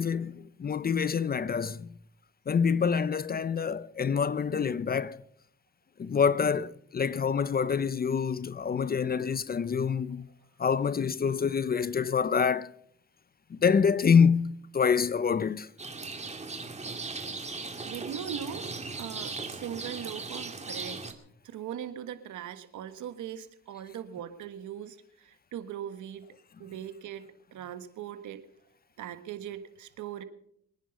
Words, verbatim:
Motivation matters. When people understand the environmental impact, water, like how much water is used, how much energy is consumed, how much resources is wasted for that, then they think twice about it. Did you know a single loaf of bread thrown into the trash also wastes all the water used to grow wheat, bake it, transport it, package it, store it?